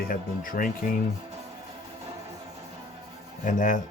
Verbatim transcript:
They have been drinking, and that